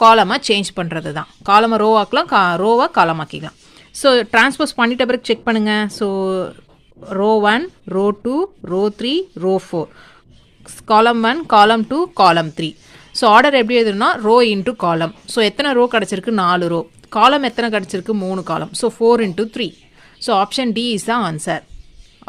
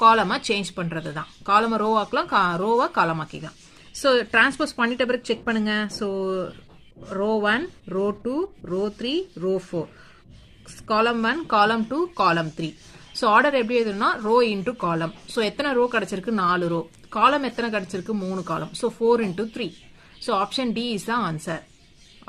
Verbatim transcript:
காலமாக சேஞ்ச் பண்ணுறது தான். காலமாக ரோ ஆக்கலாம், கா ரோவாக காலமாக்கிக்கலாம். ஸோ டிரான்ஸ்போஸ் பண்ணிட்ட பிறகு செக் பண்ணுங்கள். So rho one, row two, row three, row four, காலம் ஒன், காலம் டூ, காலம் த்ரீ. ஸோ ஆர்டர் எப்படி எழுதுனா ரோ இன்ட்டு காலம். ஸோ எத்தனை ரோ கிடச்சிருக்கு? நாலு ரோ. காலம் எத்தனை கிடச்சிருக்கு? மூணு காலம். So four into three. So option D is the answer.